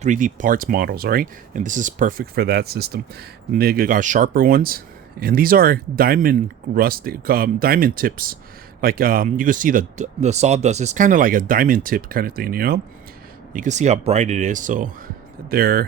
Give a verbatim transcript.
three D parts models, all right? And this is perfect for that system. And they got sharper ones, and these are diamond rustic, um, diamond tips. Like um, you can see the the sawdust. It's kind of like a diamond tip kind of thing, you know. You can see how bright it is. So they're